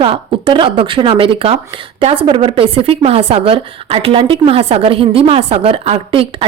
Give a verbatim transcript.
उत्तर दक्षिण अमेरिका, त्याचबरोबर पॅसिफिक महासागर, अटलांटिक महासागर, हिंदी महासागर, आर्क्टिक